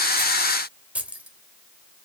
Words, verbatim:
(no speech)